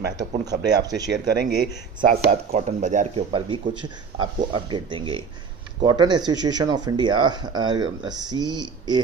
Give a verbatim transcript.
महत्वपूर्ण खबरें आपसे शेयर करेंगे, साथ साथ कॉटन बाजार के ऊपर भी कुछ आपको अपडेट देंगे। Cotton association of India C A